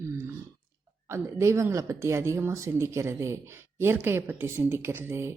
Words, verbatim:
அந்த தெய்வங்களை பற்றி அதிகமாக சிந்திக்கிறது, இயற்கையை பற்றி சிந்திக்கிறது,